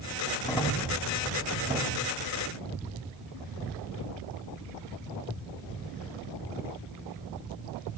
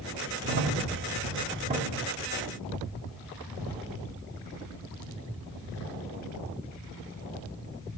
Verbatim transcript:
(no speech)